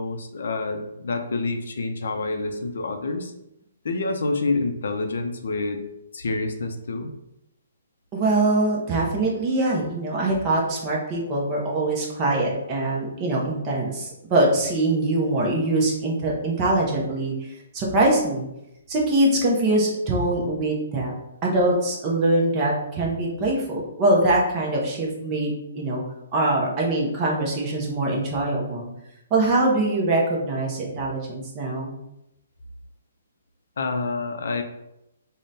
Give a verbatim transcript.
most uh, that belief changed how I listen to others. Did you associate intelligence with seriousness too? Well, definitely, yeah. You know, I thought smart people were always quiet and, you know, intense, but seeing humor used inte- intelligently surprised me. So kids confuse tone with depth. Adults learn that can be playful. Well, that kind of shift made, you know, our, I mean, conversations more enjoyable. Well, how do you recognize intelligence now? Uh, I